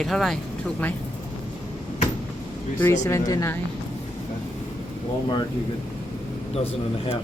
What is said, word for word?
เท่าไหร่ถูกไหม three seventy-nine Walmart you get dozen and a half